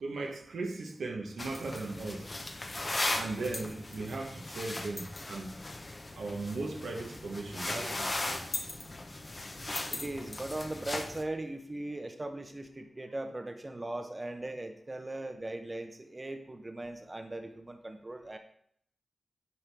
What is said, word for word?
So my create system is smarter than all. And then we have to tell them and our most private information. It is, but on the bright side, if we establish strict data protection laws and ethical uh, guidelines, A I could remain under human control and